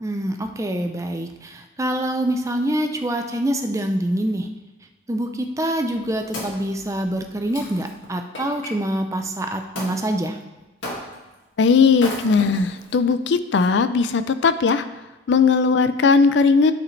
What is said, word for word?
Hmm, oke, baik. Kalau misalnya cuacanya sedang dingin nih, tubuh kita juga tetap bisa berkeringat nggak? Atau cuma pas saat panas saja? Baik, nah tubuh kita bisa tetap ya mengeluarkan keringat